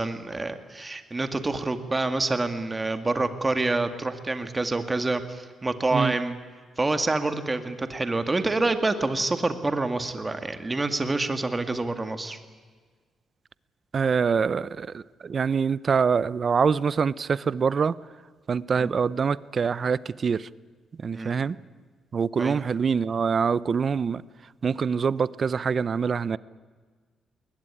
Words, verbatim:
ان انت تخرج بقى مثلا بره القريه تروح تعمل كذا وكذا مم. مطاعم. فهو الساحل برضو كايفنتات حلوه. طب انت ايه رايك بقى؟ طب السفر بره مصر بقى، يعني ليه ما نسافرش مثلا في اجازه بره مصر؟ آه يعني انت لو عاوز مثلا تسافر بره، فانت مم. هيبقى قدامك حاجات كتير، يعني مم. فاهم. هو كلهم ايوه. حلوين، اه يعني كلهم ممكن نظبط كذا حاجة نعملها هناك.